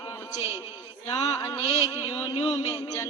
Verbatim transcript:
पहुँचे। यहाँ अनेक योनियों में जन्म